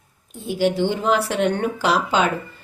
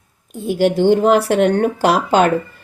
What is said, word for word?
ಈಗ ದೂರ್ವಾಸರನ್ನು ಕಾಪಾಡು,